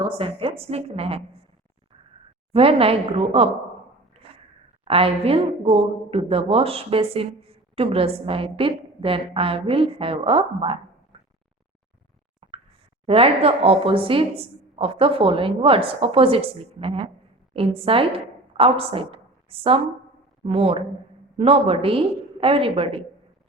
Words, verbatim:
दो सेंटेंस लिखने हैं। When I grow up, I will go to the wash basin to brush my teeth. Then I will have a bath. Write the opposites of the following words. Opposites लिखने हैं। Inside, outside, some, more, nobody, everybody,